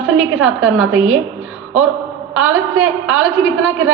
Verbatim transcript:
तसल्ली के साथ करना चाहिए। और आलस से आलस भी इतना